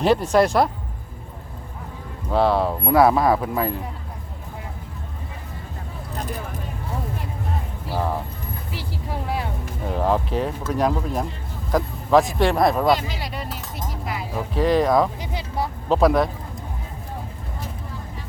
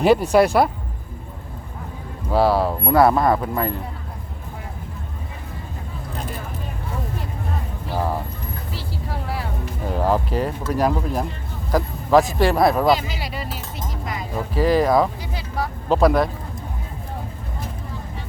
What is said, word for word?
เฮ็ดใส่ซะว้าวมื้อหน้ามาหาเพิ่นใหม่นี่ว้าวสี่ชิ้นครึ่งแล้วเออโอเคบ่เป็นหยังบ่เป็นหยังกันว่าสิเติมให้เพิ่นว่าเติมให้หลายเดือนนี่สี่ชิ้นบาทโอเคเอาเผ็ดบ่บ่ปานใด